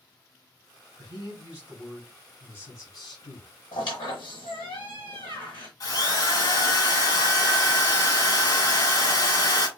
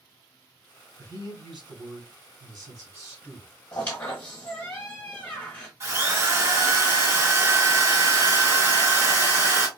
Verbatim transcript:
But he had used the word in the sense of steward.